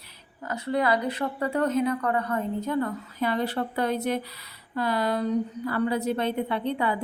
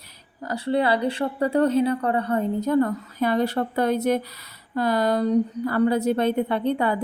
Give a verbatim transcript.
আসলে আগের সপ্তাহতেও হেনা করা হয়নি জানো। আগের সপ্তাহে ওই যে আমরা যে বাড়িতে থাকি তাদের